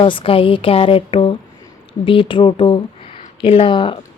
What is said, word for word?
దోసకాయ, carrot, beetroot ఇలా